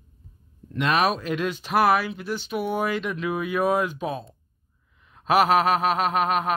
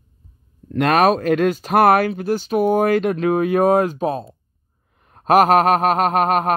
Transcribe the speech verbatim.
Now it is time to destroy the New Year's ball. Ha ha ha ha ha ha ha ha.